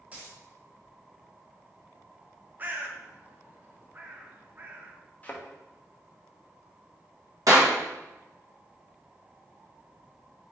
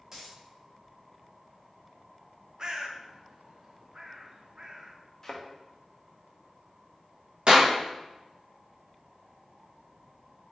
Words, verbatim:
(no speech)